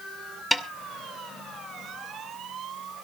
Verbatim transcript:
(no speech)